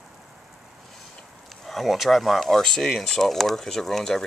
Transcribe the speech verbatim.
I won't try my R C in salt water because it ruins everything.